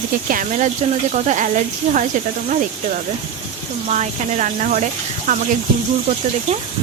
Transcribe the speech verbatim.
এদিকে ক্যামেরার জন্য যে কত অ্যালার্জি হয় সেটা তোমরা দেখতে পাবে। তো মা এখানে রান্নাঘরে আমাকে ঘুরঘুর করতে দেখে